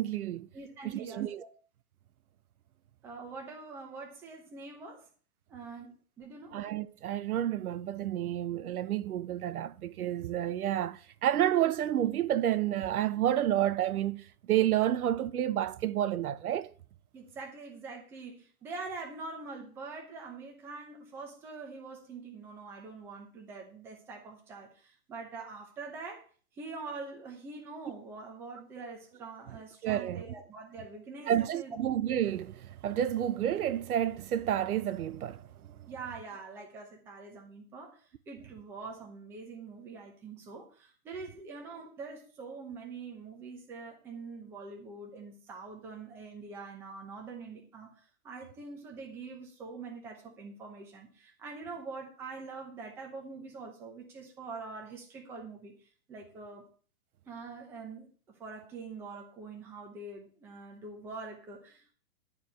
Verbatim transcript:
which was amazing. Uh, whatever, what his name was? Uh, did you know? I I don't remember the name. Let me Google that up because uh, yeah, I've not watched that movie, but then uh, I've heard a lot. I mean, they learn how to play basketball in that, right? Exactly, exactly. They are abnormal, but Amir Khan first uh, he was thinking, no, no, I don't want to that this type of child. But uh, after that, he all he know what, what their strong uh, strength is, Correct. what their I've weaknesses just is. Googled. I've just Googled. It said Sitare Zameen Par. Yeah, yeah, like a Sitare Zameen Par. It was amazing movie, I think so. There is, you know, there is so many movies uh, in Bollywood, in Southern India, in uh, Northern India. Uh, I think so. They give so many types of information, and you know what? I love that type of movies also, which is for our historical movie, like. Uh, uh, and for a king or a queen, how they uh, do work,